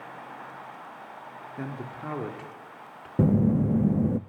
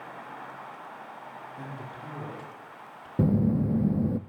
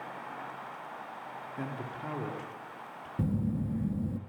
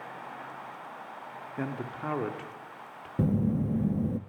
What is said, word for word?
and the parrot.